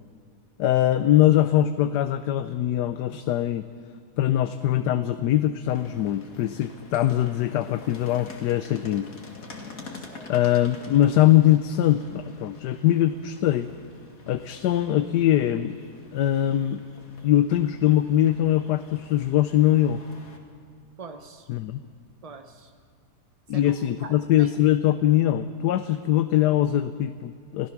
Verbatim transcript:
Uh, nós já fomos por acaso àquela reunião que eles têm para nós experimentarmos a comida, gostámos muito, por isso estamos a dizer que à partida vamos escolher esta quinta. Uh, mas está muito interessante, pá, pronto, a comida que gostei. A questão aqui é, um, eu tenho que escolher uma comida que a maior parte das pessoas gostam e não eu. Pois, não. Pois. E é assim, por acaso queria saber a tua opinião. Tu achas que o bacalhau ao Zé do Pipo, as